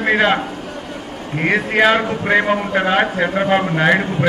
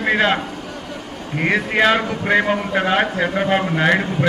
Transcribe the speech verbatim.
మీద కేసీఆర్ కు ప్రేమ ఉంటుందా చంద్రబాబు నాయుడుకు